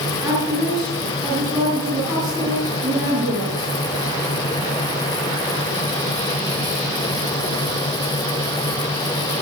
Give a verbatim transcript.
After which, I was going to a hostel near here.